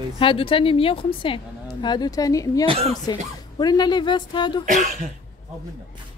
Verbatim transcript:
هادو تاني مية وخمسين، هادو تاني مية وخمسين. ورينا لي فيست هادو.